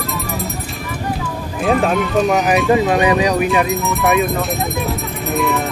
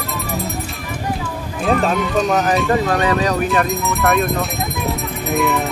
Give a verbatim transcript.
Ayan, dami pa mga idol. Mamaya-maya uwi na rin ho tayo, no? Ayan.